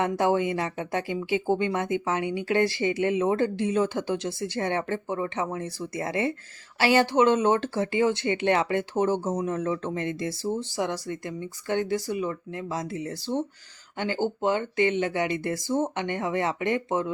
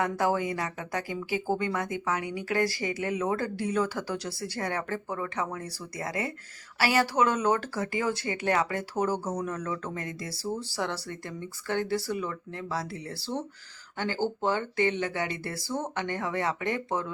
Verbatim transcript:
બાંધતા હોય એ ના કરતાં, કેમ કે કોબીમાંથી પાણી નીકળે છે એટલે લોટ ઢીલો થતો જશે જ્યારે આપણે પરોઠા વણીશું ત્યારે. અહીંયા થોડો લોટ ઘટ્યો છે એટલે આપણે થોડો ઘઉંનો લોટ ઉમેરી દઈશું. સરસ રીતે મિક્સ કરી દઈશું, લોટને બાંધી લેશું અને ઉપર તેલ લગાડી દઈશું અને હવે આપણે પરો